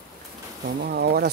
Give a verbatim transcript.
Vamos ahora